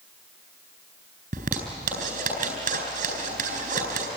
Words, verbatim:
(no speech)